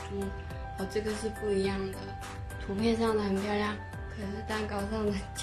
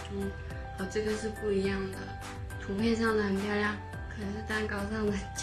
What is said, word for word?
嗯，和这个是不一样的。图片上的很漂亮，可是蛋糕上的